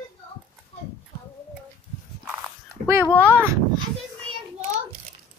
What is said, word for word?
Wait, what?